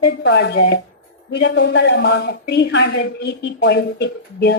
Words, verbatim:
project with a total amount of three hundred eighty point six billion